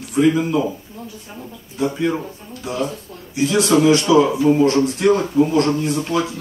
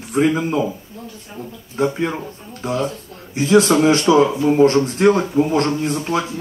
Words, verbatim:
временном. Но он же все равно до первого. Да. Единственное, что мы можем сделать, мы можем не заплатить.